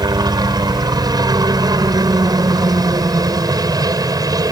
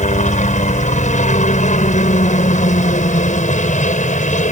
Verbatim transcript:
(no speech)